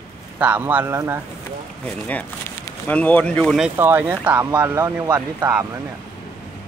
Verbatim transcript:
สามวันแล้วนะเห็นเนี่ยมันวนอยู่ในซอยเนี้ยสามวันแล้วนี่วันที่สามแล้วเนี่ย